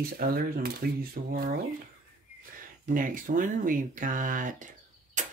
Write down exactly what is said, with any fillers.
Please others and please the world. Next one, we've got